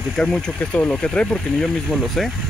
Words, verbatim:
Explicar mucho qué es todo lo que trae porque ni yo mismo lo sé.